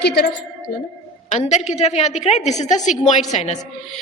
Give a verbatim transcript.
की तरफ अंदर की तरफ यहाँ दिख रहा है, this is the sigmoid sinus.